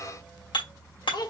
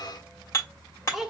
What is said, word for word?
Oh.